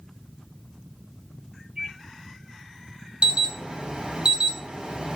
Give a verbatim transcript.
(no speech)